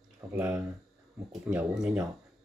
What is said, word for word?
hoặc là một cục nhậu nhỏ nhỏ.